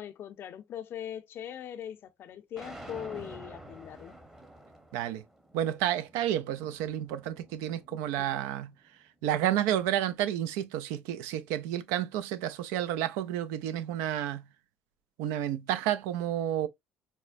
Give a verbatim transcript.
encontrar un profe chévere y sacar el tiempo y agendarlo. Dale. Bueno, está, está bien, pues entonces lo importante es que tienes como la, las ganas de volver a cantar, e insisto, si es que, si es que a ti el canto se te asocia al relajo, creo que tienes una, una ventaja como